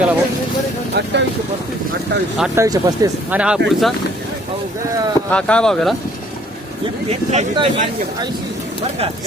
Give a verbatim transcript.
अठ्ठावीसशे पस्तीस अठ्ठावीस अठ्ठावीसशे पस्तीस आणि हा पुढचा हा काय भाव गेला?